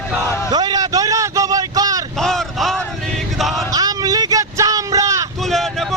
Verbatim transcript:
দইরা দইরা জবাই কর, ধর ধর লীগ ধর, আম লীগের চামড়া তুলে নেব।